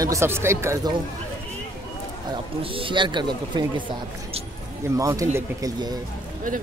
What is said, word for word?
को सब्सक्राइब कर दो और अपने शेयर कर दो अपने फ्रेंड के साथ ये माउंटेन देखने के लिए।